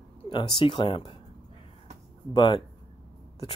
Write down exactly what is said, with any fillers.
uh, C-clamp, but